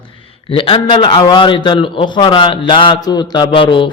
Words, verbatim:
لأن العوارض الأخرى لا تعتبر